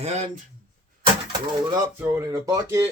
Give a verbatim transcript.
And roll it up, throw it in a bucket.